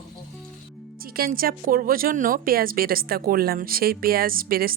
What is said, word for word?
Chicken চাপ করব জন্য পেঁয়াজ বেরেস্তা করলাম। সেই পেঁয়াজ বেরেস্তা